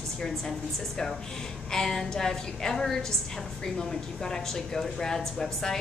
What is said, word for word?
here in San Francisco. And uh, if you ever just have a free moment, you've got to actually go to Brad's website.